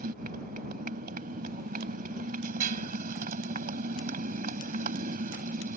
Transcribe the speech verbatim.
(no speech)